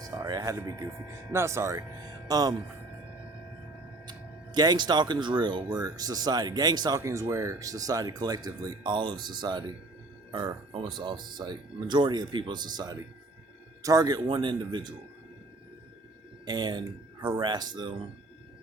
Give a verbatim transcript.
Sorry, I had to be goofy. Not sorry. Um, gang stalking is real. Where society, gang stalking is where society collectively, all of society, or almost all of society, majority of people in society, target one individual and harass them,